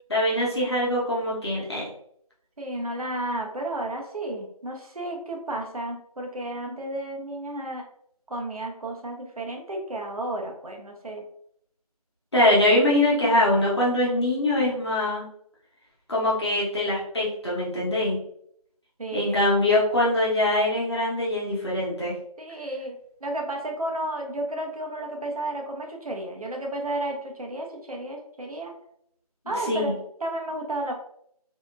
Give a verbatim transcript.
También así es algo como que, eh, Sí, no la pero ahora sí, no sé qué pasa, porque antes de niña comía cosas diferentes que ahora, pues, no sé. claro, yo me imagino que, ajá, uno cuando es niño es más como que del aspecto, ¿me entendéis? En Sí, cambio, cuando ya eres grande ya es diferente. sí, lo que pasa es que uno, yo creo que uno lo que pensaba era comer chuchería. Yo lo que pensaba era chuchería, chuchería, chuchería. Ay, pero Sí, también me gustaba la...